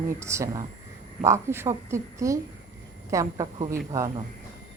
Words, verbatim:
মিটছে না। বাকি সব দিক দিয়েই ক্যাম্পটা খুবই ভালো।